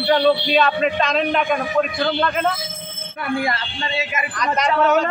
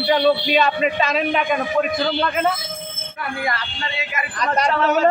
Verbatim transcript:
লোক নিয়ে আপনি টানেন না কেন? পরিশ্রম লাগে না? আমি আপনার এই গাড়ি